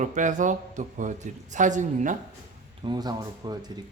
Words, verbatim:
빼서 또 보여드릴 사진이나 동영상으로 보여드릴게요.